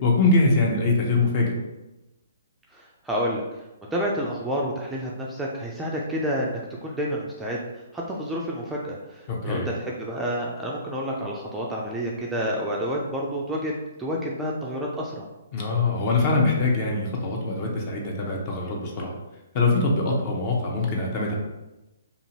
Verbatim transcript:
وأكون جاهز يعني لأي تغيير مفاجئ. هاقول لك، متابعة الأخبار وتحليلها بنفسك هيساعدك كده إنك تكون دايمًا مستعد حتى في الظروف المفاجئة، ولو أنت أوكي. تحب بقى أنا ممكن أقول لك على خطوات عملية كده أو أدوات برضه تواجب تواكب بيها التغيرات أسرع. آه، هو أنا فعلًا محتاج يعني خطوات وأدوات تساعدني أتابع التغيرات بسرعة، فلو في تطبيقات أو مواقع ممكن أعتمدها؟